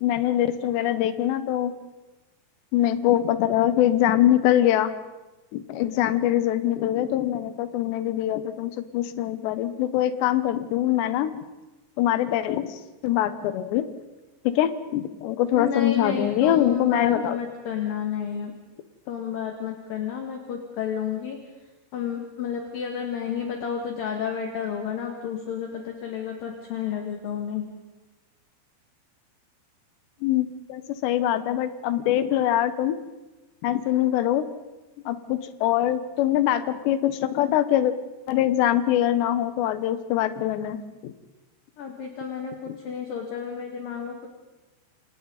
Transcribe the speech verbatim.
मैंने लिस्ट वगैरह देखी ना, तो मेरे को पता लगा कि एग्जाम निकल गया, एग्जाम के रिजल्ट निकल गए, तो मैंने कहा तुमने भी दिया तो तुमसे पूछ लूँ एक बार। तो एक काम करती हूँ मैं ना, तुम्हारे पेरेंट्स से बात करूंगी, ठीक है, उनको थोड़ा नहीं समझा नहीं दूंगी और तुम उनको मैं बात बता मत करना, नहीं तुम बात मत करना, मैं खुद कर लूँगी। मतलब कि अगर मैं नहीं बताऊँ तो ज़्यादा बेटर होगा ना, दूसरों से पता चलेगा तो अच्छा नहीं लगेगा उन्हें। हम्म, वैसे सही बात है, बट अब देख लो यार तुम, ऐसे नहीं करो। अब कुछ और तुमने बैकअप के लिए कुछ रखा था कि अगर एग्जाम क्लियर ना हो तो आगे उसके बाद क्या करना है? अभी तो मैंने कुछ नहीं सोचा, मैं मेरे दिमाग में कुछ